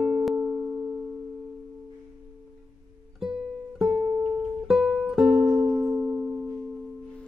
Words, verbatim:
(no speech)